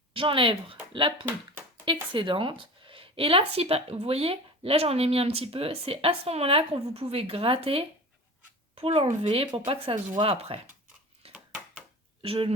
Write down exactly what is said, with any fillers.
j'enlève la poudre excédente. Et là, si vous voyez, là j'en ai mis un petit peu. C'est à ce moment-là qu'on vous pouvez gratter pour l'enlever, pour pas que ça se voit après. Je